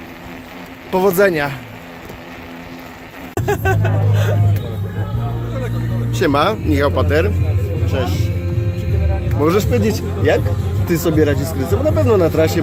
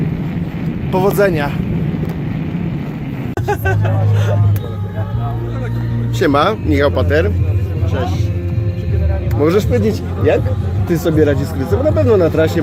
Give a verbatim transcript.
Powodzenia. Siema, Michał Pater. Cześć. Możesz powiedzieć, jak ty sobie radzisz z kryzysem? Na pewno na trasie